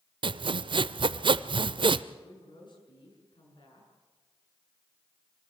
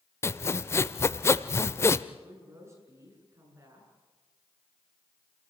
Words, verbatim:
roast beef, come back.